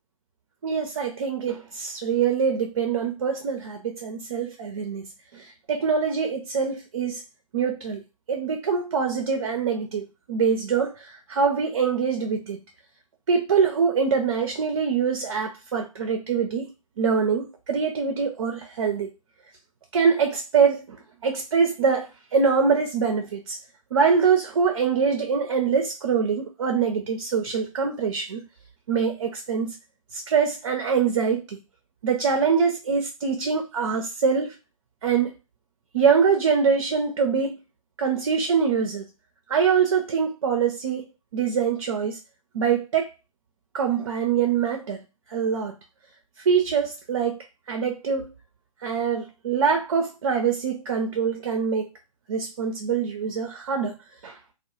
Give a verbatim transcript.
Yes, I think it's really depend on personal habits and self-awareness. Technology itself is neutral. It become positive and negative based on how we engaged with it. People who internationally use app for productivity, learning, creativity or healthy can express, express the enormous benefits, while those who engaged in endless scrolling or negative social compression may experience stress and anxiety. The challenges is teaching ourselves and younger generation to be conscious users. I also think policy design choice by tech companion matter a lot. Features like addictive and lack of privacy control can make responsible user harder.